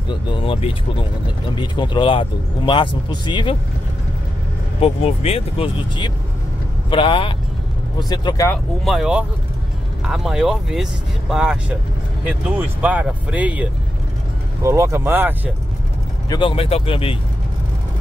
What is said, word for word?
do, do, num, ambiente, num ambiente controlado o máximo possível, pouco movimento, coisa do tipo, para você trocar o maior, a maior vezes de marcha. Reduz, para, freia, coloca marcha. Diogão, como é que tá o câmbio aí?